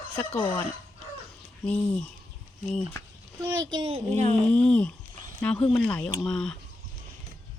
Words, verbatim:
สักก่อนนี่นี่เพิ่งเลยกินนี่น้ำผึ้งมันไหลออกมา